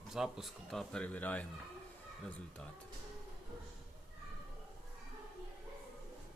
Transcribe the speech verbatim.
запуску та перевіряємо результати.